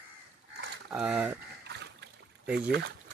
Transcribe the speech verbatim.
আর এই যে